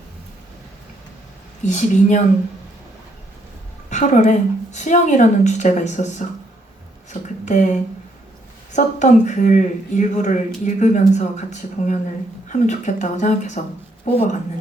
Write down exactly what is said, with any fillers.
이십이 년 팔월에 수영이라는 주제가 있었어. 그래서 그때 썼던 글 일부를 읽으면서 같이 공연을 하면 좋겠다고 생각해서 뽑아봤는데